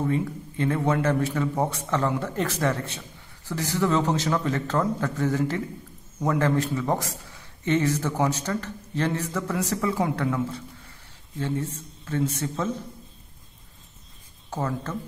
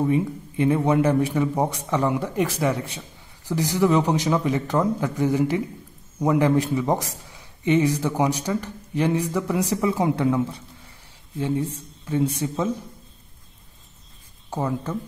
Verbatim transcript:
moving in a one-dimensional box along the x direction. So this is the wave function of electron that present in one-dimensional box. A is the constant, n is the principal quantum number. N is principal quantum